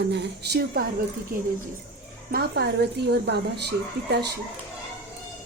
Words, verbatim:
है शिव पार्वती की एनर्जी, माँ पार्वती और बाबा शिव, पिता शिव।